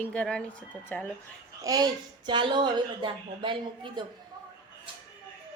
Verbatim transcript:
કરવાની છે. તો ચાલો એ ચાલો હવે બધા મોબાઈલ મૂકી દો.